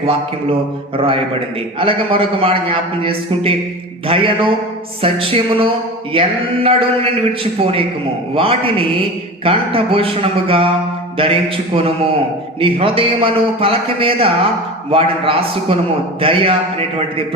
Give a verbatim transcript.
వాక్యంలో రాయబడింది. అలాగే మరొక మాట జ్ఞాపకం చేసుకుంటే, దయను సత్యమును ఎన్నడూ నేను విడిచిపోనేకము, వాటిని కంఠభూషణముగా ధరించుకొనుము, నీ హృదయమును పలక మీద వాటిని రాసుకొనుము. దయ అనేటువంటిది